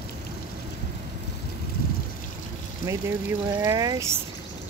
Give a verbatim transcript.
My dear viewers,